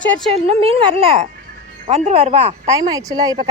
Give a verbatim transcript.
சரி சரி இன்னும் மீன் வரல வந்துருவார் வா டைம் ஆயிடுச்சுல இப்போ